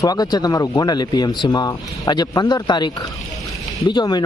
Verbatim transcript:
સ્વાગત છે તમારું ગોંડલ એપીએમસીમાં। આજે પંદર તારીખ બીજો મહિનો